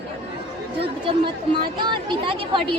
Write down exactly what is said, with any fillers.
जो जब माता और पिता के फोर्टी